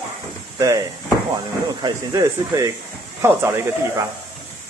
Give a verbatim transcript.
对，哇，你们那么开心，这也是可以泡澡的一个地方。